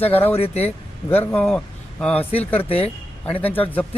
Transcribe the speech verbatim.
घरावर येते, घर सील करते आणि त्यांच्यावर जप्ती